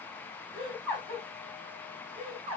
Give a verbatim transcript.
(no speech)